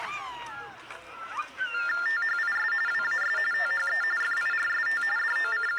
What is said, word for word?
(no speech)